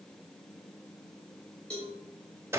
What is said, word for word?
(no speech)